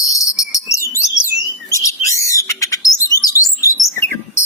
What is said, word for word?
(no speech)